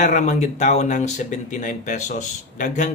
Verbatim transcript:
ramanggid tao ng seventy-nine pesos. Daghang